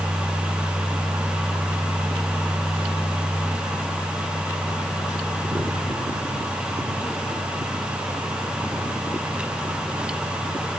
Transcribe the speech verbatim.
(no speech)